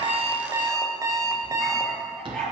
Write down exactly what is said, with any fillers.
(no speech)